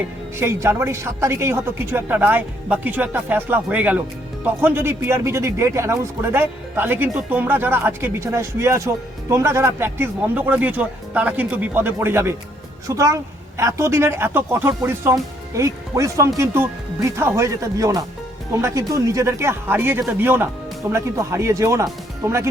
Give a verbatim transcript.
সেই জানুয়ারির সাত তারিখেই হয়তো কিছু একটা রায় বা কিছু একটা ফেসলা হয়ে গেল, তখন যদি পিআরবি যদি ডেট অ্যানাউন্স করে দেয়, তাহলে কিন্তু তোমরা যারা আজকে বিছানায় শুয়ে আছো, তোমরা যারা প্র্যাকটিস বন্ধ করে দিয়েছো, তারা কিন্তু বিপদে পড়ে যাবে। সুতরাং এতদিনের এত কঠোর পরিশ্রম, এই পরিশ্রম কিন্তু বৃথা হয়ে যেতে দিও না। তোমরা কিন্তু নিজেদেরকে হারিয়ে যেতে দিও না, তোমরা কিন্তু হারিয়ে যেও না, তোমরা